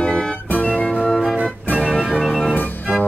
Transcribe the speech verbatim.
(no speech)